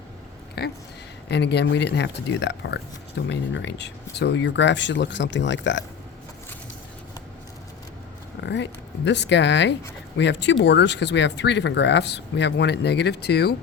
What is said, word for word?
Okay, and again, we didn't have to do that part, domain and range. So your graph should look something like that. All right, this guy, we have two borders because we have three different graphs. We have one at negative two,